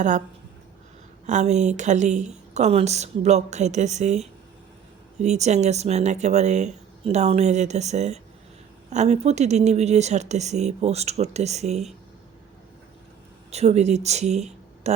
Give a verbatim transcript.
খারাপ, আমি খালি কমেন্টস ব্লক খাইতেছি, রিচ এঙ্গেজমেন্ট একেবারে ডাউন হয়ে যেতেছে। আমি প্রতিদিনই ভিডিও ছাড়তেছি, পোস্ট করতেছি, ছবি দিচ্ছি,